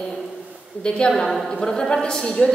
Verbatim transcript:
¿De qué hablamos? Y por otra parte, si yo